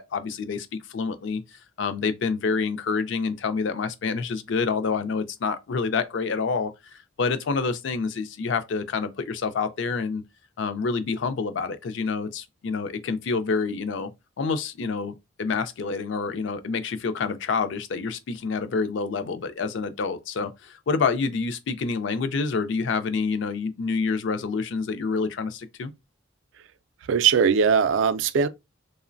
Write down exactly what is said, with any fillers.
Obviously, they speak fluently. Um, they've been very encouraging and tell me that my Spanish is good, although I know it's not really that great at all. But it's one of those things is you have to kind of put yourself out there and um, really be humble about it because you know it's you know it can feel very you know almost you know emasculating or you know it makes you feel kind of childish that you're speaking at a very low level, but as an adult. So, what about you? Do you speak any languages, or do you have any you know y- New Year's resolutions that you're really trying to stick to? For sure, yeah. Um, Spanish.